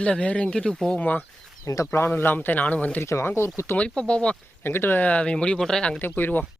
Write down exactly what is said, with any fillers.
இல்லை வேறு எங்கிட்டு போகுமா, எந்த பிளானும் இல்லாமல் தான் நானும் வந்திருக்கேன். வாங்க ஒரு குத்து மதிப்பாக போவோம். எங்கிட்ட அவங்க முடிவு பண்ணுறேன், அங்கிட்டே போயிடுவோம்.